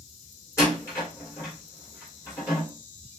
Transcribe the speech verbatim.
(no speech)